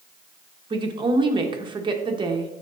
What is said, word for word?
We could only make her forget the day